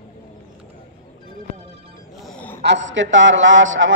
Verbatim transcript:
আজকে তার লাশ